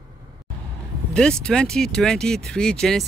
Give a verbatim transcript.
This twenty twenty-three Genesis